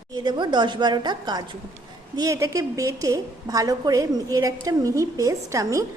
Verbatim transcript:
দিয়ে দেবো দশ বারোটা কাজু, দিয়ে এটাকে বেটে ভালো করে এর একটা মিহি পেস্ট আমি